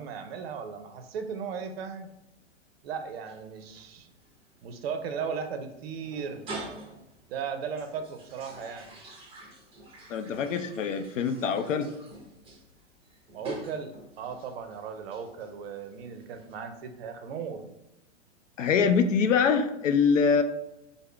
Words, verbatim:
ما يعملها ولا ما حسيت ان هو ايه فاهم؟ لا يعني مش مستواه كان الاول احلى بكتير. ده ده اللي انا فاكره بصراحه يعني. طب انت فاكر في الفيلم بتاع عوكل؟ عوكل اه طبعا يا راجل، عوكل. ومين اللي كانت معاه نسيتها يا اخي؟ نور. هي البت دي بقى اللي